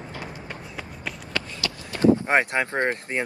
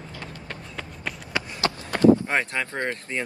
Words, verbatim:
Alright, time for the